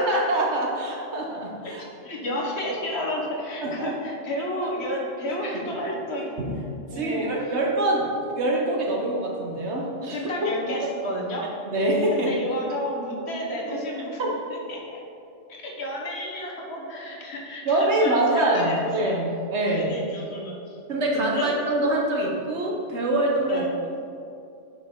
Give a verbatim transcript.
연예인이라면 배우 연 배우도 할 적이 지금 열 번, 열 곡이 넘은 것 같은데요? 딱 열 개 했었거든요? 네. 근데 이거 좀 문제 내주시면 안 돼. 연예인이라고. 연예인 맞아요. 네. 네. 근데 가수 활동도 한 적 있고, 배우 활동도 했고,